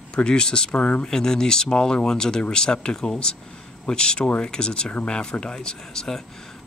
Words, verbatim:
produce the sperm, and then these smaller ones are the receptacles which store it because it's a hermaphrodite. It has a